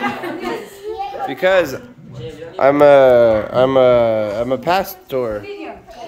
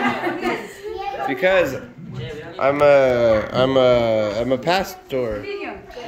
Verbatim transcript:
Because I'm a I'm a I'm a pastor.